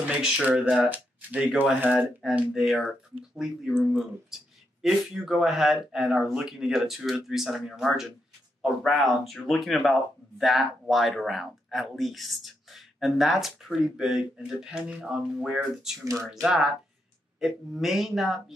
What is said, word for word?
make sure that they go ahead and they are completely removed. If you go ahead and are looking to get a two or three centimeter margin around, you're looking about that wide around at least. And that's pretty big, and depending on where the tumor is at, it may not be